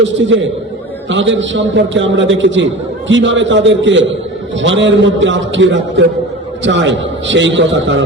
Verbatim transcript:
যে তাদের সম্পর্কে আমরা দেখেছি কিভাবে তাদেরকে ঘরের মধ্যে আটকে রাখতে চায়, সেই কথা তারা